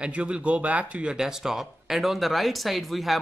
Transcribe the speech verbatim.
and you will go back to your desktop, and on the right side we have